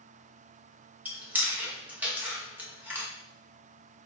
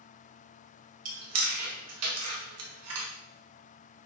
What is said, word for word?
(no speech)